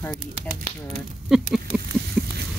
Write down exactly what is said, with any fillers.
party ever.